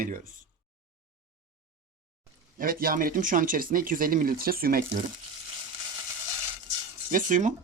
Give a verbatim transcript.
ediyoruz. Evet, yağım eridim. Şu an içerisine iki yüz elli mililitre suyumu ekliyorum. Ve suyumu